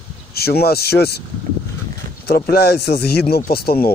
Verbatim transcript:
що в нас щось трапляється згідно постанови.